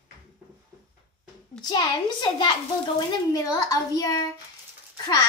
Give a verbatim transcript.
gems that will go in the middle of your craft.